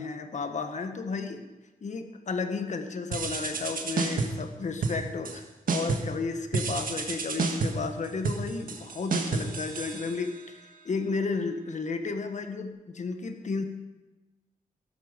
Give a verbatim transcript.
हैं, बाबा हैं, तो भाई एक अलग ही कल्चर सा बना रहता है, उसमें सब रिस्पेक्ट और कभी इसके पास बैठे कभी इसके पास बैठे, तो भाई बहुत अच्छा लगता है जॉइंट फैमिली। एक मेरे रिलेटिव है भाई जो जिनकी तीन